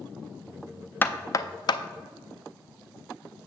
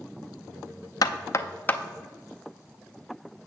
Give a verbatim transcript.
(no speech)